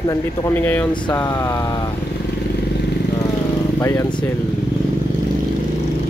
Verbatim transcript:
Nandito kami ngayon sa uh, buy and sell